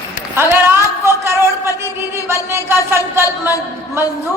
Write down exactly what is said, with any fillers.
अगर आपको करोड़पति दीदी बनने का संकल्प मंजूर